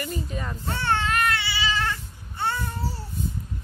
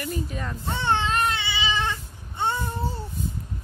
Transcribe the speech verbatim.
नीचे जानता